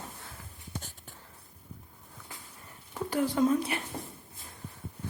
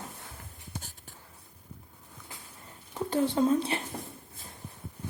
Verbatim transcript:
Burada o zaman